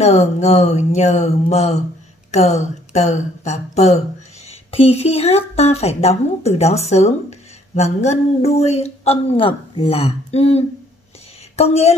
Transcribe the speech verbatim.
tờ, ngờ, nhờ, mờ, cờ, tờ và pờ, thì khi hát ta phải đóng từ đó sớm và ngân đuôi âm ngậm là ư. Có nghĩa